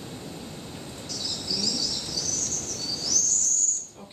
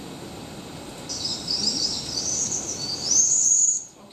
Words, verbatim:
(no speech)